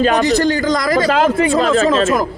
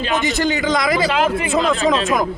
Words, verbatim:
Position leader ਲਾ ਰਹੇ ਨੇ। ਸੁਣੋ ਸੁਣੋ ਸੁਣੋ